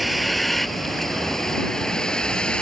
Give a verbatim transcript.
(no speech)